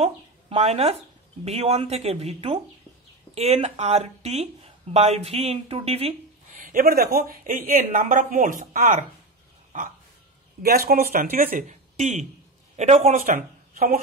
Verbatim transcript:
Minus V one থেকে V two N R T by V into DV. এবার দেখো এই N number of moles, R gas constant, ঠিক আছে, টি এটাও কনস্ট্যান্ট, সমস্ত